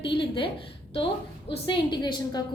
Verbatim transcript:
T लिख दें तो उससे इंटीग्रेशन का